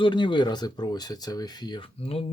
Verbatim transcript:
Дурні вирази просяться в ефір. Ну,